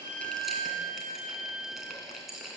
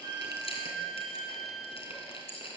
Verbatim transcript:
(no speech)